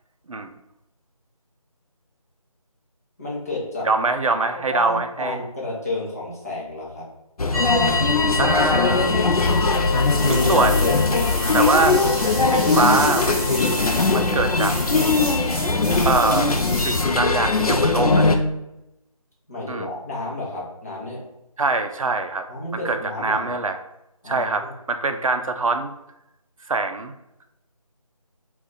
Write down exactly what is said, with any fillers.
มันเกิดจากยอมไหมยอมไหมให้เดาไหมให้กระเจิงของแสงเหรอครับสวยแต่ว่าฟ้ามันเกิดจากเอ่อสิ่งบางอย่างที่อยู่บนโลกเลยหมายถึงน้ำเหรอครับน้ำเนี่ยใช่ใช่ครับมันเกิดจากน้ำนี่แหละใช่ครับมันเป็นการสะท้อนแสง